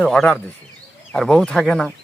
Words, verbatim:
Order দিছে আর বউ থাকে না।